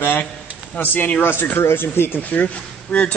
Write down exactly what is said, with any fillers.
back. I don't see any rust or corrosion peeking through. Rear